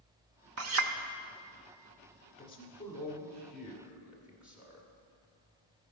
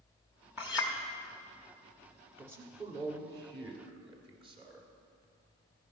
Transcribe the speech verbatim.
Let's put along here, I think so.